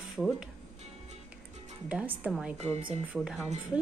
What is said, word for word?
food. Does the microbes in food harmful?